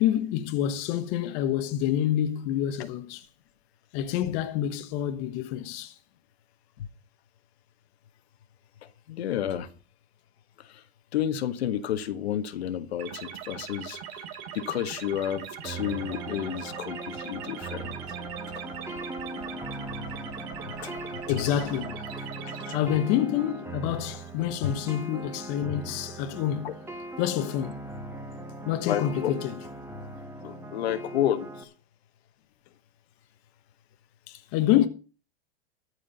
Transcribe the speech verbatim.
if it was something I was genuinely curious about. I think that makes all the difference. Yeah, doing something because you want to learn about it versus because you have to is completely different. Exactly. I've been thinking about doing some simple experiments at home, just for fun, nothing Like what? complicated. Like what? I don't